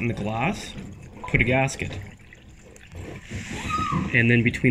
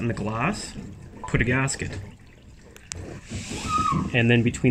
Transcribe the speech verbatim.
in the glass, put a gasket. And then between